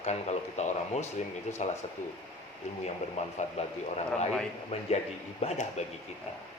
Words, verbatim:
Kan kalau kita orang muslim itu salah satu ilmu yang bermanfaat bagi orang, orang lain, lain menjadi ibadah bagi kita.